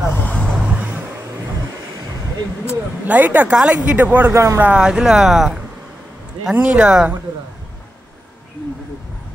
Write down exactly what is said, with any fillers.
லைட்டா கலக்கிட்டு போடுக்கணும்டா இதுல தண்ணியில